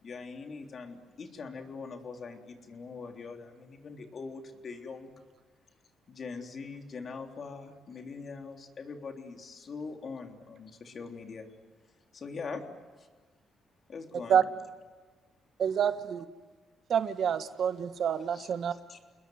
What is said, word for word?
You are in it, and each and every one of us are in it in one way or the other. I mean, even the old, the young, Gen Z, Gen Alpha, millennials, everybody is so on on social media. So yeah, let's go on. Exactly. Exactly. Social media has turned into our national